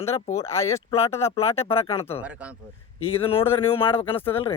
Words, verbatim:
ಅಂದ್ರೆ ಪೂರ್ ಆ ಎಷ್ಟು ಪ್ಲಾಟ್ ಅದ ಆ ಪ್ಲಾಟೇ ಫರಕ್ ಕಾಣ್ತದ ಈಗ ಇದು ನೋಡಿದ್ರೆ ನೀವು ಮಾಡ್ಬೇಕು ಅನಿಸ್ತದಲ್ರಿ